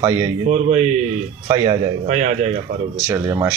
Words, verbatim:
Five आइए four by five आ जाएगा five आ जाएगा फारूक। चलिए माशा